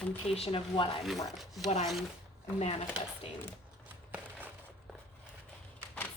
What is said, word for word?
representation of what I'm what I'm manifesting.